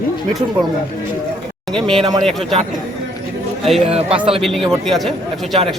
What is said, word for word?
মিঠুন বর্মন। মেয়ে নাম্বার একশো চার, এই পাঁচতলা বিল্ডিংয়ে ভর্তি আছে, একশো চার একশো